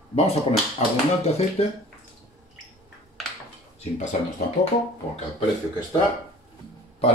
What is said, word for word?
Vamos a poner abundante aceite, sin pasarnos tampoco, porque al precio que está,